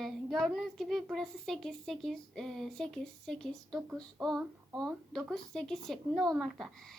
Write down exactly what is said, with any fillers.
Gördüğünüz gibi burası sekiz, sekiz, sekiz, sekiz, dokuz, on, on, dokuz, sekiz şeklinde olmakta.